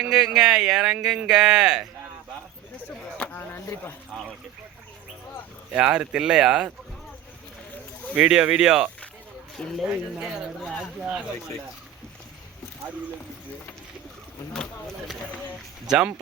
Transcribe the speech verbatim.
இறங்குங்க இறங்குங்க. யாரு தில்லையா? Video video jump